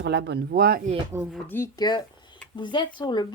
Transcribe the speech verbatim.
sur la bonne voie et on vous dit que vous êtes sur le